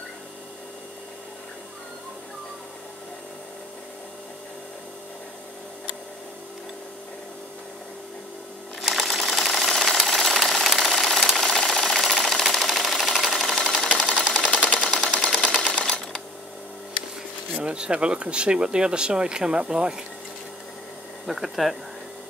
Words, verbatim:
Now let's have a look and see what the other side come up like. Look at that.